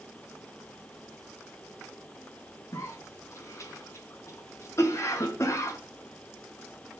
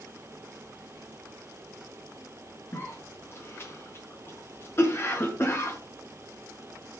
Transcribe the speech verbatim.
(no speech)